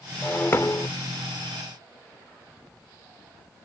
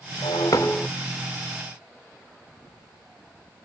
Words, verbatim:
(no speech)